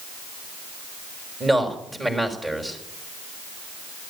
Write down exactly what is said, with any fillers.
No, it's my master's.